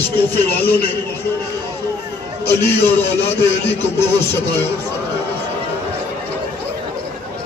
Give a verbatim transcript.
तोहफे वालों ने अली और औलाद अली को बहुत सताया।